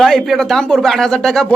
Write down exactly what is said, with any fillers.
এই পেয়ারটার দাম পড়বে আট হাজার টাকা।